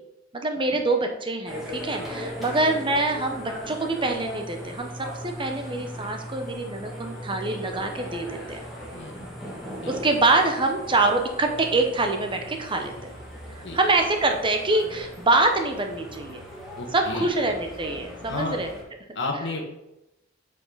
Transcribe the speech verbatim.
मतलब मेरे दो बच्चे हैं, ठीक है? मगर मैं हम बच्चों को भी पहले नहीं देते। हम सबसे पहले मेरी सास को और मेरी ननद को हम थाली लगा के दे देते हैं। जी, उसके बाद हम चारों इकट्ठे एक थाली में बैठ के खा लेते हैं। हम ठीक। ऐसे करते हैं कि बात नहीं बननी चाहिए, सब ओके। खुश रहने चाहिए, समझ हाँ, रहे हैं? आपने